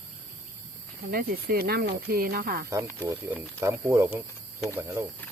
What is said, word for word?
ทำได้สิซื้อน้ำหนองทีเนาะค่ะสามตัวที่อันสามคู่เราเพิ่งส่งไปให้เรา